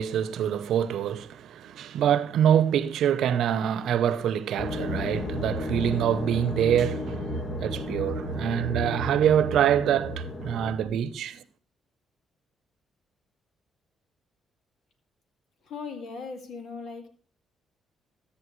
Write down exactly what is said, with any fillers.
faces through the photos, but no picture can uh, ever fully capture, right? That feeling of being there, that's pure. And uh, have you ever tried that uh, at the beach? Oh, yes, you know, like